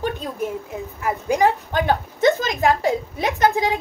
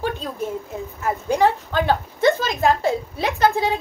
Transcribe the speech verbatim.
could you gain is as winner or not. Just for example, let's consider a